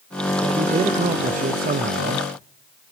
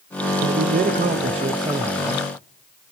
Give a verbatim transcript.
Derivato sul canale.